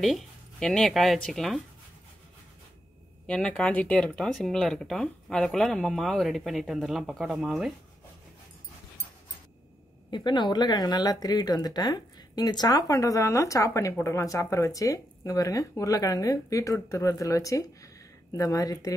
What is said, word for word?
இப்படி எண்ணெயை காய வச்சுக்கலாம். எண்ணெய் காஞ்சிக்கிட்டே இருக்கட்டும், சிம்மில் இருக்கட்டும். அதுக்குள்ளே நம்ம மாவு ரெடி பண்ணிட்டு வந்துடலாம், பக்கோடா மாவு. இப்போ நான் உருளைக்கிழங்கு நல்லா திருவிட்டு வந்துட்டேன். நீங்கள் சாப் பண்ணுறதானா சாப் பண்ணி போட்டுக்கலாம், சாப்பரை வச்சு. இங்கே பாருங்கள், உருளைக்கிழங்கு பீட்ரூட் துருவத்தில் வச்சு இந்த மாதிரி திரு